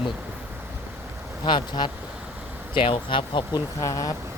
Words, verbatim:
หมึกภาพชัดแจ๋วครับขอบคุณครับ